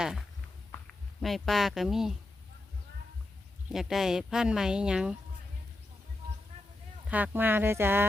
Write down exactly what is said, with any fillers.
ไม้ป่าก็มีอยากได้พันธุ์ไหมยังทักมาเลยจ้า